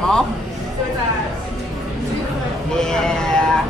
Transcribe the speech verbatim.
好。Yeah。